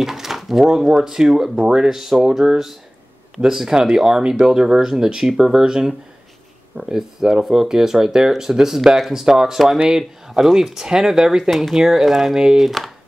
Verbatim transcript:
World War Two British soldiers. This is kind of the army builder version, the cheaper version, if that'll focus right there. So this is back in stock. So I made, I believe, ten of everything here, and then I made